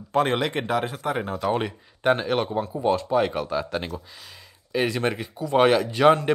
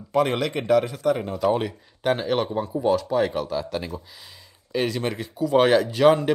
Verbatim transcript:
paljon legendaarisia tarinoita oli tämän elokuvan kuvauspaikalta, että niin kuin esimerkiksi kuvaaja Jan de